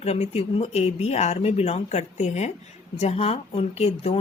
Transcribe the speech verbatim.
क्रमित युग्म A B are में belong करते हैं, जहां उनके दोनों